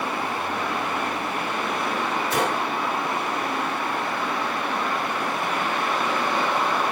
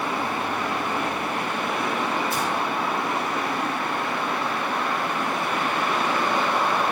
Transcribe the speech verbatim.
(no speech)